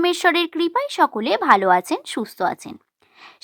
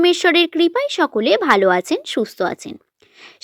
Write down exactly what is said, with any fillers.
পরমেশ্বরের কৃপায় সকলে ভালো আছেন, সুস্থ আছেন।